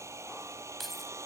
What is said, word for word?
(no speech)